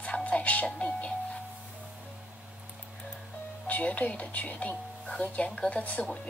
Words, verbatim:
藏在神里面。绝对的决定和严格的自我